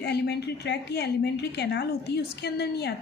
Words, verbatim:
Elementary tract या alimentary canal होती है उसके अंदर नहीं आता।